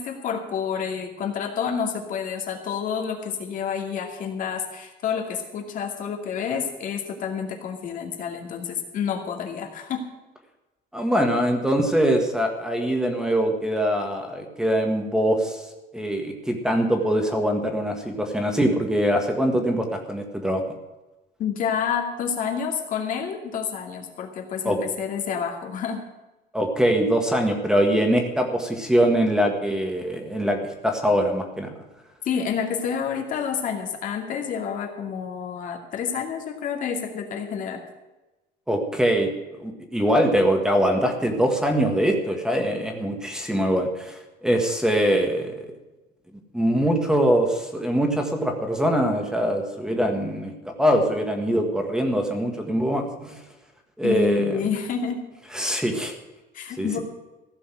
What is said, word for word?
que por, por eh, contrato no se puede, o sea, todo lo que se lleva ahí, agendas, todo lo que escuchas, todo lo que ves, es totalmente confidencial, entonces no podría. Bueno, entonces ahí de nuevo queda, queda en vos eh, qué tanto podés aguantar una situación así, porque ¿hace cuánto tiempo estás con este trabajo? Ya dos años, con él dos años, porque pues O- empecé desde abajo. ok, dos años, pero y en esta posición en la que, en la que estás ahora, más que nada. Sí, en la que estoy ahorita dos años. Antes llevaba como a tres años, yo creo, de secretaria general. Ok, igual te, te aguantaste dos años de esto, ya es, es muchísimo igual. Es, eh, muchos, eh, muchas otras personas ya se hubieran escapado, se hubieran ido corriendo hace mucho tiempo más. Eh, Y sí, sí, sí.